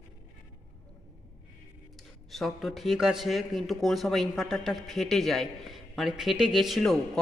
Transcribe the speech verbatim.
সব তো ঠিক আছে, কিন্তু কোন সময় ইনভার্টারটা ফেটে যায়, মানে ফেটে গেছিলো।